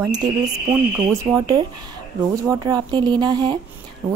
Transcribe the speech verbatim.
One table spoon rose water. Rose water आपने लेना है।